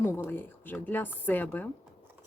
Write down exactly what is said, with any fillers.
замовила я їх вже для себе.